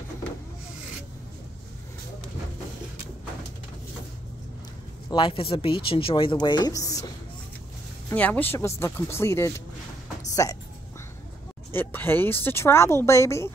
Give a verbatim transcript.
Life is a beach, enjoy the waves. Yeah, I wish it was the completed set. It pays to travel, baby.